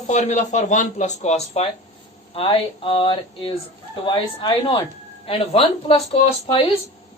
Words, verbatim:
formula for one plus cos phi. I R is twice I naught, and one plus cos phi is